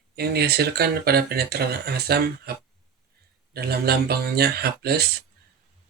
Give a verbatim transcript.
yang dihasilkan pada penetran asam H dalam lambangnya H plus,